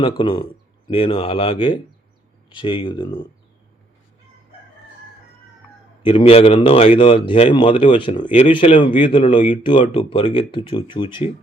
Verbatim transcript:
నకును నేను అలాగే చేయుదును. ఇర్మియా గ్రంథం ఐదవ అధ్యాయం మొదటి వచనం. యెరూషలేము వీధులలో ఇటు అటు పరుగెత్తుచూ చూచి